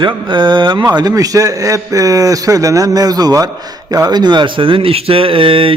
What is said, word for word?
E, malum işte hep e, söylenen mevzu var. Ya üniversitenin işte e,